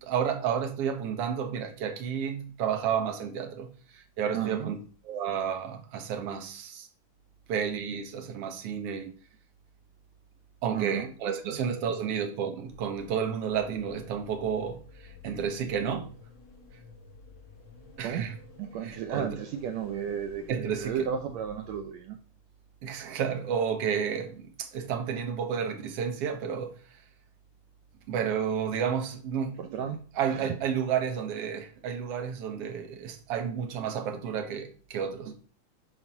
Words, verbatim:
ahora, ahora estoy apuntando, mira, que aquí trabajaba más en teatro y ahora estoy Ajá. apuntando a, a hacer más pelis, a hacer más cine, Ajá. aunque la situación de Estados Unidos con, con todo el mundo latino está un poco entre sí que no, ¿Cómo? Con- entre- o ah, entre entre, sí que no, que, de que entre te sí doy que, trabajo pero no te lo doy, ¿no? claro, o que están teniendo un poco de reticencia, pero, pero digamos, no, Por Trump. hay, hay, hay lugares donde, hay lugares donde es- hay mucha más apertura que, que otros.